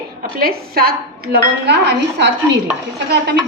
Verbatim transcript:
आपले सात लवंगा आणि सात मिरी हे सगळं आता मी